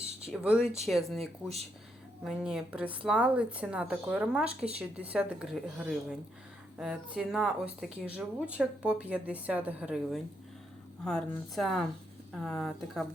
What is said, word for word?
величезний кущ мені прислали. Ціна такої ромашки шістдесят гривень. Ціна ось таких живучок по п'ятдесят гривень. Гарно. Ця а, така